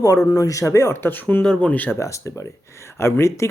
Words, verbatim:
অরণ্য হিসাবে অর্থাৎ সুন্দরবন হিসাবে আসতে পারে। আর মৃত্তিকা